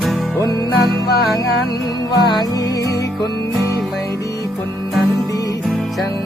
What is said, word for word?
คนนั้นว่างั้นว่างี้คนนี้ไม่ดีคนนั้นดีช่าง